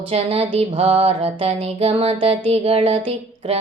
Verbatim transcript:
ಜನದಿ Bharat ನಿಗಮತತಿಗಳತಿಕ್ರಮಿಸಿ